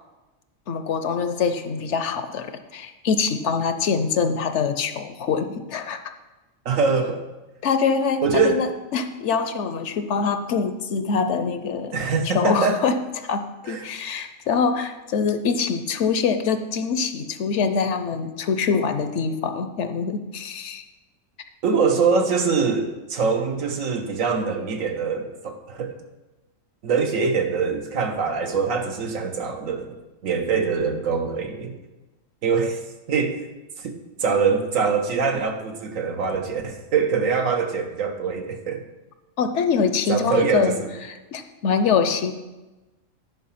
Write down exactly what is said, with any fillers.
我们国中就是这群比较好的人，一起帮他见证他的求婚。呃，他就会，他真我觉得的要求我们去帮他布置他的那个求婚场地，之后就是一起出现，就惊喜出现在他们出去玩的地方，这样子。如果说就是从就是比较冷一点的冷血一点的看法来说，他只是想找人免费的人工而已，因为找人找其他人要布置，可能花的钱可能要花的钱比较多一点。哦，但有其找中一个朋友就是蛮有心